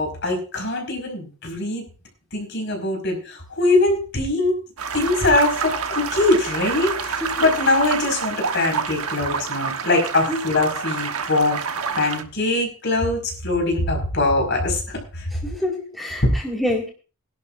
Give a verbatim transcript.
I can't even breathe thinking about it. Who even think things are for cookies, right? But now I just want a pancake clouds now, like a fluffy, warm pancake clouds floating above us. Okay.